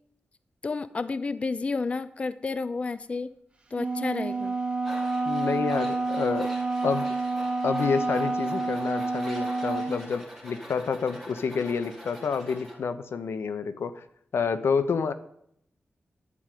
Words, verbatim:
तुम अभी भी बिजी हो ना, करते रहो ऐसे तो अच्छा रहेगा। नहीं यार, अ, अब अब ये सारी चीज़ें करना अच्छा नहीं लगता। मतलब जब लिखता था तब उसी के लिए लिखता था, अभी लिखना पसंद नहीं है मेरे को। अ, तो तुम